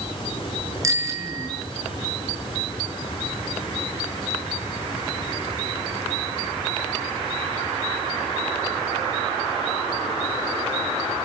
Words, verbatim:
(no speech)